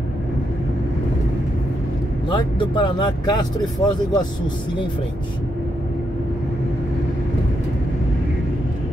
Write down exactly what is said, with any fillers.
Norte do Paraná, Castro e Foz do Iguaçu. Siga em frente.